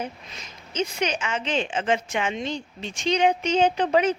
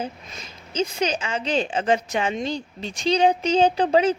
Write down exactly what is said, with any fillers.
इससे आगे अगर चांदनी बिछी रहती है तो बड़ी